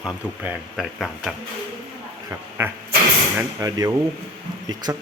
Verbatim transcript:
ความถูกแพงแตกต่างกันครับอ่ะดังนั้นเดี๋ยวอีกสัก